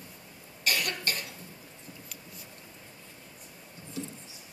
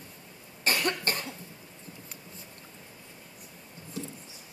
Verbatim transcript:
(no speech)